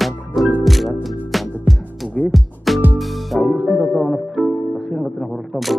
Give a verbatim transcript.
U G. За өнгөрсөн долоо хоногт засгийн газрын хуралдаан